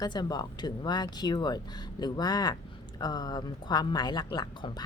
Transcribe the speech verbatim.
ก็จะบอกถึงว่าคีย์เวิร์ดหรือว่าความหมายหลักๆของ